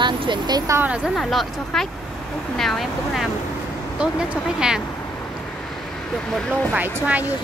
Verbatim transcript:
Chuyển cây to là rất là lợi cho khách. Lúc nào em cũng làm tốt nhất cho khách hàng. Được một lô vải choai như